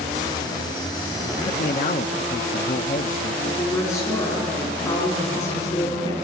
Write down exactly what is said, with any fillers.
Put me down and put me some whole heads.